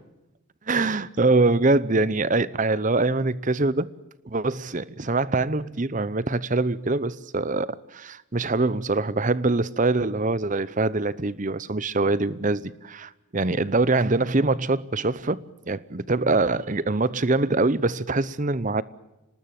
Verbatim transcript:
هو بجد يعني أي... اللي هو أيمن الكاشف ده، بص يعني سمعت عنه كتير وعن مدحت شلبي وكده، بس آه، مش حاببهم بصراحة. بحب الستايل اللي هو زي فهد العتيبي وعصام الشوالي والناس دي. يعني الدوري عندنا فيه ماتشات بشوفها، يعني بتبقى الماتش جامد قوي، بس تحس ان المعلق